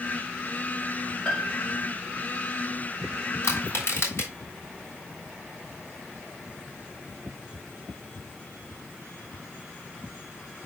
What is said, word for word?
(no speech)